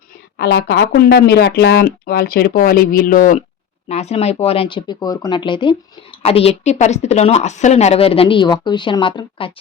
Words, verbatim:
అలా కాకుండా మీరు అట్లా వాళ్ళు చెడిపోవాలి, వీళ్ళు నాశనం అయిపోవాలి అని చెప్పి కోరుకున్నట్లయితే అది ఎట్టి పరిస్థితుల్లోనూ అస్సలు నెరవేరదండి. ఈ ఒక్క విషయాన్ని మాత్రం ఖచ్చితంగా